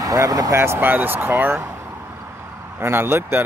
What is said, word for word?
I happened to pass by this car, and I looked at it.